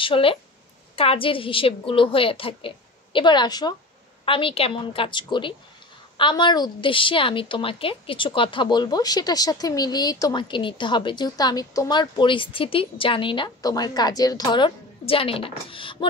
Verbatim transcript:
আসলে কাজের হিসেবগুলো হয়ে থাকে। এবার আসো আমি কেমন কাজ করি। আমার উদ্দেশ্যে আমি তোমাকে কিছু কথা বলবো, সেটার সাথে মিলিয়েই তোমাকে নিতে হবে, যেহেতু আমি তোমার পরিস্থিতি জানি না, তোমার কাজের ধরন জানি না।